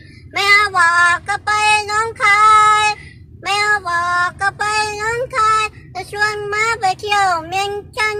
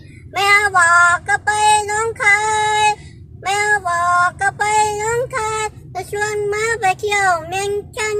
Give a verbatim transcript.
แม่บอกก็ไปน้องคายแม่บอกก็ไปน้องคายจะชวนมาไปเที่ยวเมียงจัน